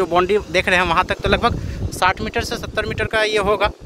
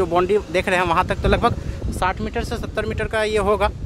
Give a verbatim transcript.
जो बाउंड्री देख रहे हैं वहाँ तक तो लगभग साठ मीटर से सत्तर मीटर का ये होगा।